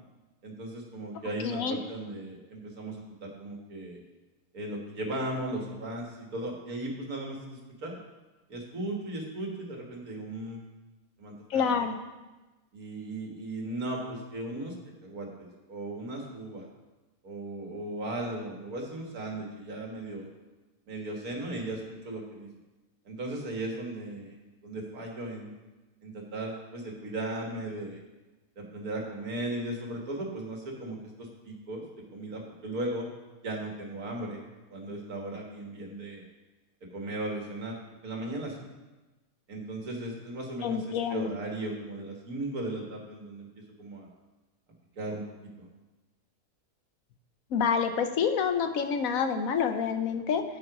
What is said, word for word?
Entonces, como que ahí es la Okey. parte donde empezamos a contar como que, eh, lo que llevamos, los avances y todo, y ahí, pues, nada más es escuchar. Y escucho, y escucho, y de repente digo: "Mm, se me antoja algo". Claro. Y y no, pues, que unos cacahuates, o unas uvas, o o algo, me voy a hacer un sándwich, y ya medio medio ceno, y ya escucho lo que dicen. Entonces, ahí es donde donde fallo en en tratar, pues, de cuidarme, de de aprender a comer, y de, sobre todo, pues, no hacer como que estos picos de comida, porque luego ya no tengo hambre cuando es la hora bien, bien de de comer o de cenar, porque en la mañana sí. Entonces, es es más o menos este Entiendo. horario, como de las cinco de la tarde, en donde empiezo como a a picar un poquito. Vale, pues sí, no no tiene nada de malo realmente.